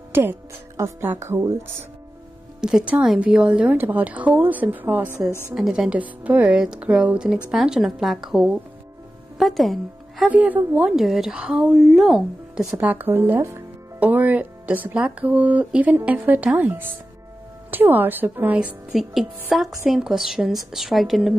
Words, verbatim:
Death of black holes. With time, we all learned about holes in process and event of birth, growth, and expansion of black hole. But then, have you ever wondered how long does a black hole live? Or does a black hole even ever dies? To our surprise, the exact same questions strike in the